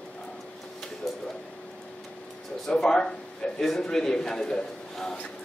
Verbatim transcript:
it does run. So, so far, there isn't really a candidate uh,